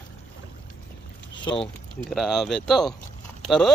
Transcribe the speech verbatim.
So, grabe to. Pero